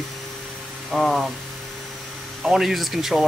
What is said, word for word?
Um, I want to use this controller